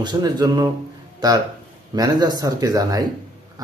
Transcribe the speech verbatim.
প্রমোশনের জন্য তার ম্যানেজার স্যারকে জানাই